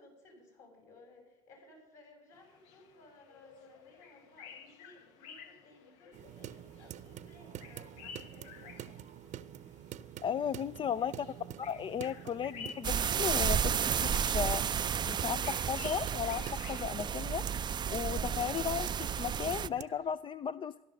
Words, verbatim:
تلبس حوكي احنا في رجعنا نشوف ايوه يا بنتي والله كانت مفكرة هي الكلية جديدة جدا وما كنتش مش عارفة احفظها ولا عارفة احفظ اماكنها. وتخيلي بقى انت في مكان بقالك اربع سنين برضه